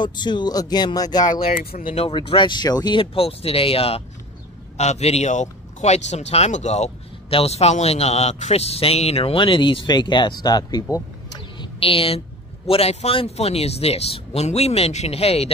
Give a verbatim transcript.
To again my guy Larry from the No Regrets Show. He had posted a uh, a video quite some time ago that was following uh, Chris Sane or one of these fake ass stock people. And what I find funny is this: when we mention, hey,